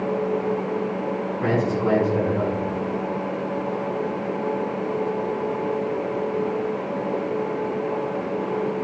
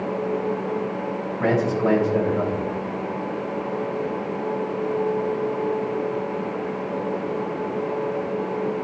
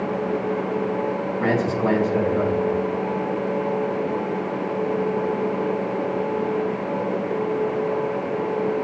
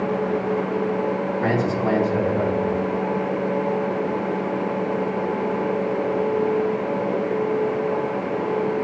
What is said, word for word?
Francis glanced at the gun.